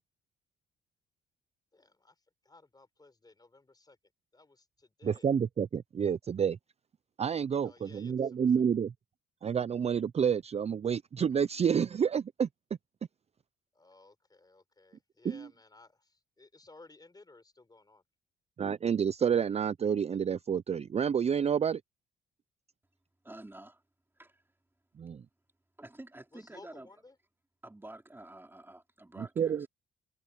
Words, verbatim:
Damn, I forgot about Pledge Day, November second. That was today. December second. Yeah, today. I ain't go Oh because yeah, I yeah, ain't got no December money second. to. I ain't got no money to pledge, so I'm gonna wait till next year. Oh, okay, okay. Yeah, man. I it- it's already ended or it's still going on? Nah, it ended. It started at nine thirty, ended at four thirty. Rambo, you ain't know about it? Uh, no. Mm. I think I Was think I got Local a Wonder? a, bod, uh, uh, uh, a broadcast.